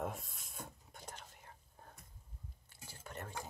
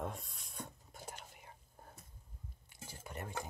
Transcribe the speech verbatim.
Put that over here. Just put everything